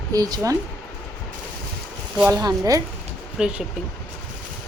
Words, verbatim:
each one twelve hundred, free shipping.